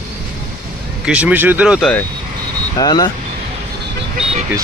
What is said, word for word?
किशमिश इधर होता है है ना।